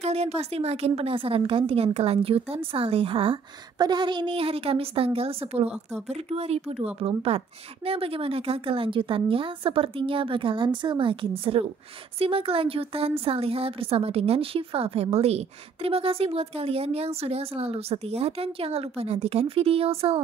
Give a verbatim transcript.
Kalian pasti makin penasaran kan dengan kelanjutan Saleha? Pada hari ini, hari Kamis tanggal sepuluh Oktober dua ribu dua puluh empat. Nah, bagaimanakah kelanjutannya? Sepertinya bakalan semakin seru. Simak kelanjutan Saleha bersama dengan Shiva Family. Terima kasih buat kalian yang sudah selalu setia dan jangan lupa nantikan video selanjutnya.